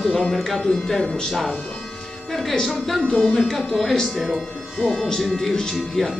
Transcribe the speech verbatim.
dal mercato interno sardo, perché soltanto un mercato estero può consentirci di